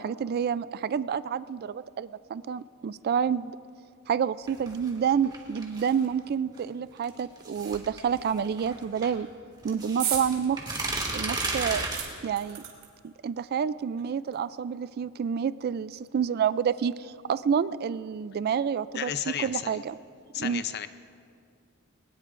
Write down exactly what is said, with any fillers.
الحاجات اللي هي حاجات بقى تعدل ضربات قلبك، فانت مستوعب حاجة بسيطة جدا جدا ممكن تقلب حياتك وتدخلك عمليات وبلاوي، من ضمنها طبعا المخ. المخ يعني انت تخيل كمية الأعصاب اللي فيه وكمية السيستمز اللي موجودة فيه. أصلا الدماغ يعتبر فيه كل حاجة. ثانية ثانية